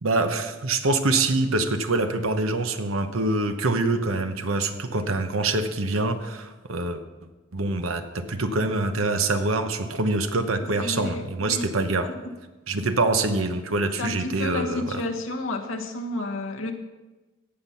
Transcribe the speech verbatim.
Bah, pff, je pense que si, parce que tu vois, la plupart des gens sont un peu curieux quand même, tu vois, surtout quand t'as un grand chef qui vient, euh, bon, bah, t'as plutôt quand même intérêt à savoir sur le trombinoscope à quoi il ressemble. Et moi, c'était pas le cas. Je m'étais pas renseigné, donc tu vois, C'est là-dessus, un petit j'étais, peu la euh, voilà. situation euh, façon euh, le